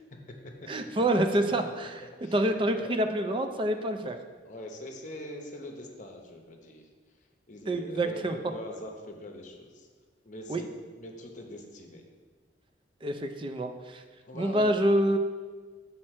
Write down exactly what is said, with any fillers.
Voilà, c'est ça. Et t'aurais, t'aurais pris la plus grande, ça allait pas le faire. Ouais, c'est c'est- c'est le destin, je veux dire. Ils- euh, le Exactement. hasard fait bien les choses. Mais, c'est- Oui, mais tout est destiné. effectivement. Bon ben, Voilà. je,